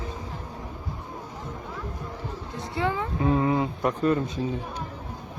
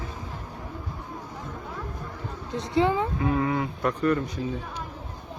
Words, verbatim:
Gözüküyor mu? Hmm, bakıyorum şimdi.